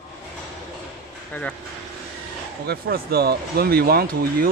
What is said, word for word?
开始。OK, first when we want to use